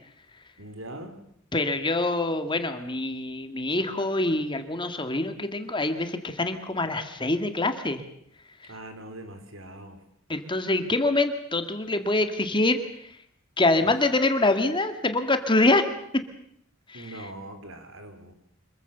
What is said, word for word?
Ya. Pero yo, bueno, mi, mi hijo y algunos sobrinos que tengo, hay veces que salen como a las seis de clase. Ah, no, demasiado. Entonces, ¿en qué momento tú le puedes exigir que además de tener una vida, se ponga a estudiar? No, claro, po.